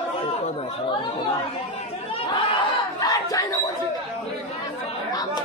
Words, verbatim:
(no speech)